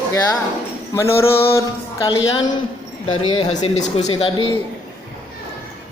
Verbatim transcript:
Ya, menurut kalian dari hasil diskusi tadi